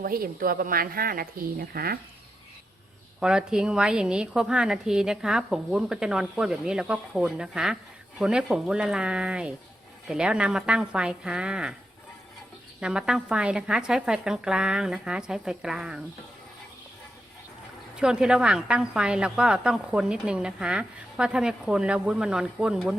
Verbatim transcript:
ไว้ให้อิ่มตัวประมาณห้านาทีนะคะพอเราทิ้งไว้อย่างนี้ครบห้านาทีนะคะผงวุ้นก็จะนอนก้นแบบนี้แล้วก็คนนะคะคนให้ผงวุ้นละลายเสร็จแล้วนำมาตั้งไฟค่ะนำมาตั้งไฟนะคะใช้ไฟกลางๆนะคะใช้ไฟกลางช่วงที่ระหว่างตั้งไฟเราก็ต้องคนนิดนึงนะคะเพราะถ้าไม่คนแล้ววุ้นมันนอนก้นวุ้น